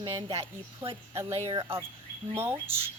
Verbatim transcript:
that you put a layer of mulch